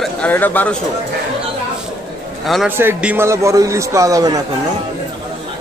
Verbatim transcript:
আর এটা বারোশো। এখন আর সেই ডিম আলা বড় ইলিশ পাওয়া যাবে না এখন, না?